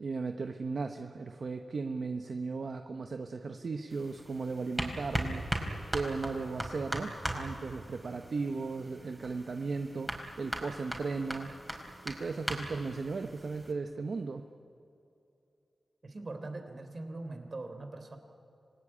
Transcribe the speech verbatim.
y me metió al gimnasio. Él fue quien me enseñó a cómo hacer los ejercicios, cómo debo alimentarme, qué no debo hacer, ¿no? Antes los preparativos, el calentamiento, el post-entreno, y todas esas cositas me enseñó él justamente de este mundo. Es importante tener siempre un mentor, una persona